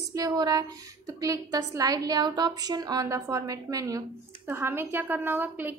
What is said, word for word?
Display हो रहा है। तो click the slide layout option on the format menu. तो हमें क्या करना होगा, क्लिक